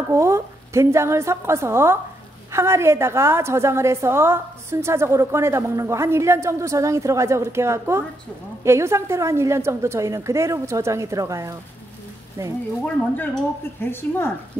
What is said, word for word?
하고 된장을 섞어서 항아리에다가 저장을 해서 순차적으로 꺼내다 먹는 거 한 일 년 정도 저장이 들어가죠. 그렇게 해갖고 그렇죠. 예, 이 상태로 한 일 년 정도 저희는 그대로 저장이 들어가요. 네. 요걸 먼저 이렇게 개시면